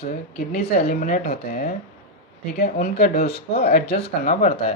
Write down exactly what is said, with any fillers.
Kidney से eliminate होते हैं, ठीक है, उनके डोज को एडजस्ट करना पड़ता है।